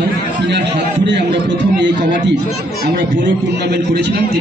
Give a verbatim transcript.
তিনার হাত ধরে আমরা প্রথম এই কবাডি আমরা বড় টুর্নামেন্ট করেছিলাম।